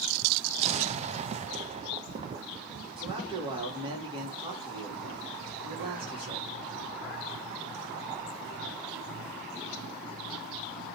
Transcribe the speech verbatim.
So after a while, the man began to talk to the old man. And at last he said,